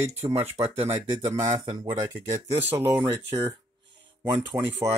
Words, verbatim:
Too much, but then I did the math and what I could get. This alone right here, one twenty-five.